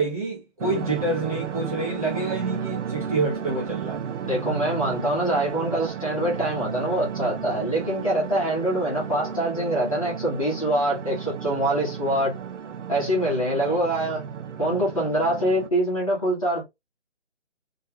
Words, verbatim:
कोई जिटर्स नहीं, कुछ नहीं, लगेगा ही नहीं कि साठ हर्ट्ज पे वो चल रहा है। देखो मैं मानता हूँ ना, आईफोन का स्टैंड बाय टाइम होता है ना वो अच्छा आता है, लेकिन क्या रहता है एंड्रॉइड में ना फास्ट चार्जिंग रहता है ना, एक सौ बीस वाट एक सौ चौवालीस वाट ऐसे ही मिल रहे हैं। लगभग फोन को पंद्रह से तीस मिनट में फुल चार्ज